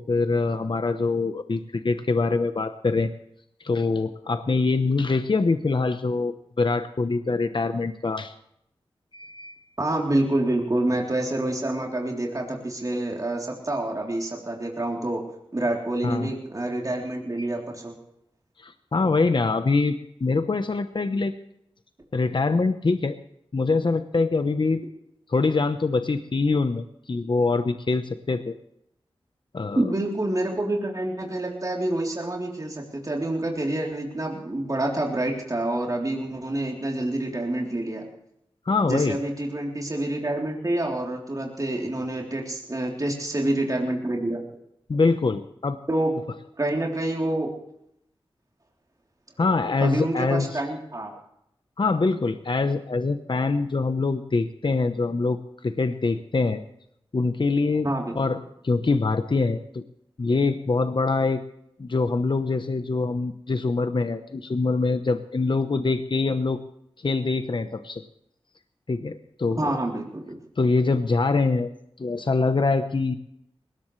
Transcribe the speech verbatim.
फिर अ, हमारा जो अभी क्रिकेट के बारे में बात करें तो आपने ये न्यूज़ देखी अभी फिलहाल जो विराट कोहली का रिटायरमेंट का। हाँ बिल्कुल बिल्कुल, मैं तो ऐसे रोहित शर्मा का भी देखा था पिछले अ, सप्ताह, और अभी इस सप्ताह देख रहा हूँ तो विराट कोहली ने भी हाँ रिटायरमेंट ले लिया परसों। हाँ वही ना। अभी मेरे को ऐसा लगता है कि लाइक रिटायरमेंट ठीक है। मुझे ऐसा लगता है कि अभी भी थोड़ी जान तो बची थी ही उनमें कि वो और भी खेल सकते थे। अ, बिल्कुल, मेरे को भी कहीं ना कहीं लगता है अभी रोहित शर्मा भी खेल सकते थे, अभी उनका करियर इतना बड़ा था, ब्राइट था, और अभी उन्होंने इतना जल्दी रिटायरमेंट ले लिया। हाँ जैसे वही। अभी टी ट्वेंटी से भी रिटायरमेंट लिया और तुरंत इन्होंने टेस्ट टेस्ट से भी रिटायरमेंट ले लिया। बिल्कुल। अब तो कहीं ना कहीं वो हाँ अभी एज उनके पास एज टाइम था। हाँ बिल्कुल। एज एज ए फैन जो हम लोग देखते हैं, जो हम लोग क्रिकेट देखते हैं उनके लिए, हाँ और बिल्कुल। क्योंकि भारतीय हैं तो ये एक बहुत बड़ा एक, जो हम लोग जैसे जो हम जिस उम्र में है तो उस उम्र में जब इन लोगों को देख के ही हम लोग खेल देख रहे हैं तब से। ठीक है तो हाँ हाँ बिल्कुल बिल्कुल। तो ये जब जा रहे हैं तो ऐसा लग रहा है कि